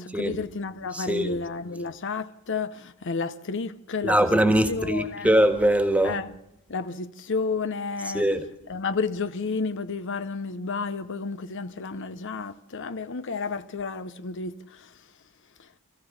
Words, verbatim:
sacco di Sì, cretinate da fare sì, nel- nella chat, eh, la streak, la la, quella mini streak, posizione, bello. eh, la posizione, Sì. eh, ma pure i giochini potevi fare se non mi sbaglio, poi comunque si cancellavano le chat, vabbè comunque era particolare da questo punto di vista.